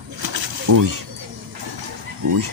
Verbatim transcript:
Uy. Uy.